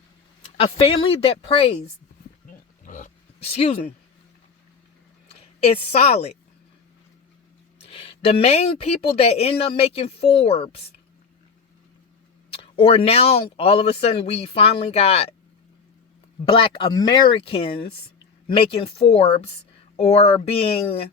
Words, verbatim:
A family that prays, excuse me, is solid. The main people that end up making Forbes, or now all of a sudden we finally got Black Americans making Forbes or being